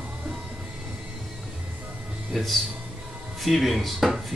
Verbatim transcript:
It's Phoebe's.